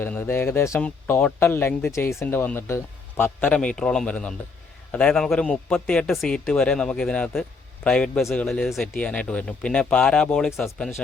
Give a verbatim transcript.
വരുന്നത്. ഏകദേശം total length ചേസിൻ്റെ വന്നിട്ട് പത്തര മീറ്ററോളം വരുന്നുണ്ട്. അതായത് നമുക്കൊരു മുപ്പത്തിയെട്ട് സീറ്റ് വരെ നമുക്ക് ഇതിനകത്ത് പ്രൈവറ്റ് ബസ്സുകളിൽ സെറ്റ് ചെയ്യാനായിട്ട് വരും. പിന്നെ പാരാബോളിക് സസ്പെൻഷൻ